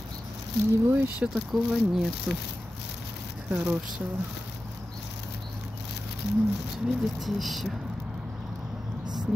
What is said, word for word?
У него еще такого нету хорошего. Вот, видите, еще